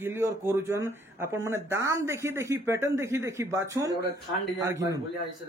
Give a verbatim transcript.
clear करूछन अपन माने दाम देखी देखी पैटर्न देखी देखी बाछन और